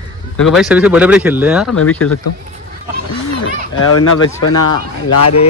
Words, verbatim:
देखो भाई सभी से बड़े बड़े खेल रहे हैं यार, मैं भी खेल सकता हूँ। बचपना ला दे